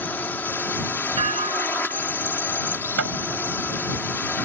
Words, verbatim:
(no speech)